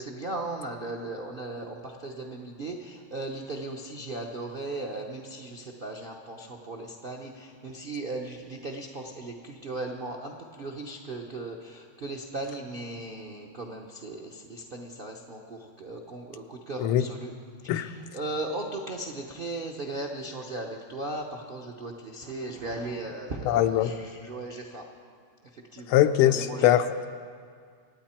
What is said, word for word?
c'est bien, hein, on, a le- le- on a- on partage la même idée. Euh, L'Italie aussi, j'ai adoré, euh, même si je sais pas, j'ai un penchant pour l'Espagne, même si euh, l'Italie, je pense, elle est culturellement un peu plus riche que, que, que l'Espagne, mais quand même, c'est, c'est- l'Espagne, ça reste mon coup, coup coup de cœur Oui. absolu. Euh, en tout cas, c'était très agréable d'échanger avec toi. Par contre, je dois te laisser, je vais aller, euh, Pareillement. j'aurai- j'ai faim, effectivement, Ok, je vais aller manger. super.